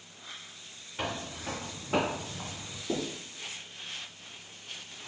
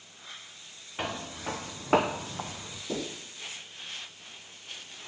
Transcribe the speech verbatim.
(no speech)